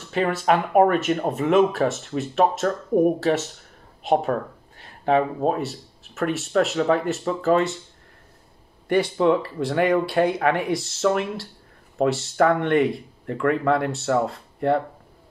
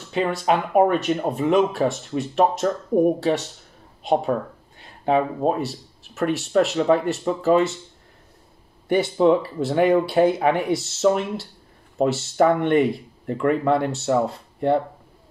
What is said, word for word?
appearance and origin of Locust, who is Doctor August Hopper. Now, what is pretty special about this book, guys, this book was an A O K and it is signed by Stan Lee, the great man himself. Yep.